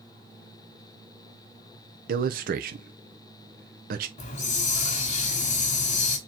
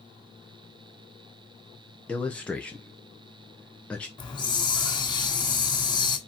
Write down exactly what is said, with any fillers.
Illustration. Let's